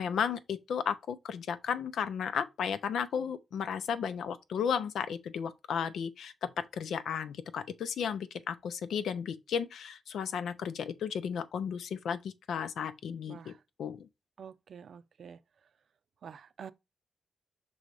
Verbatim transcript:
Memang itu aku kerjakan karena apa ya, karena aku merasa banyak waktu luang saat itu di wak eee, di tempat kerjaan gitu, Kak. Itu sih yang bikin aku sedih dan bikin suasana kerja itu jadi nggak kondusif lagi, Kak, saat ini Wah, gitu. oke oke. Wah,